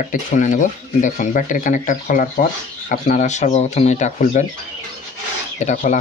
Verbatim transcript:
Battery খুলে নেব। দেখুন ব্যাটারি কানেক্টর খোলার পর আপনারা সর্বপ্রথম এটা খুলবেন। এটা খোলা